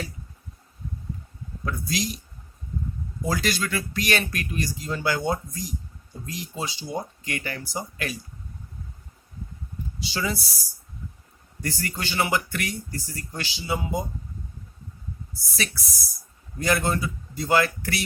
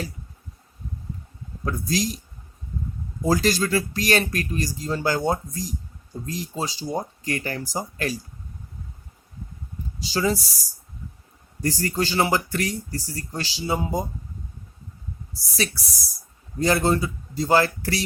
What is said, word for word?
but V, voltage between P and P two is given by what? V. So V equals to what? K times of L two. Students, this is equation number three. This is equation number six. We are going to divide three